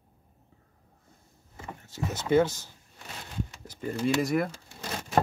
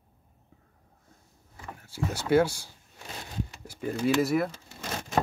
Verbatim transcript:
See the spares, the spare wheel is here,